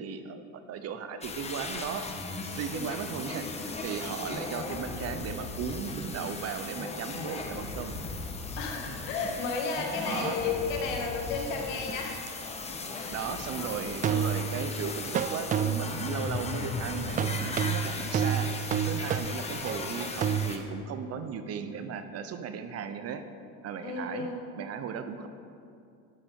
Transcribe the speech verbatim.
Thì ở ở chỗ Hải thì cái quán đó, riêng cái quán đó thôi nha, thì họ lại cho thêm bánh tráng để mà cuốn đậu vào để mà chấm với lại mắm tôm. Mới cái này cái này là đầu tiên Trang nghe nhá. Đó, xong rồi rồi cái rượu mình thích quá, mình lâu lâu mới được ăn này xa. Thứ hai nữa là cái hồ yêu cầu thì cũng không có nhiều tiền để mà suốt ngày đi ăn hàng như thế. À, bạn Hải, bạn Hải hồi đó cũng không